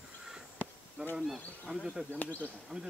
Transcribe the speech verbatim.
আমি যেতেছি আমি যেতেছি আমি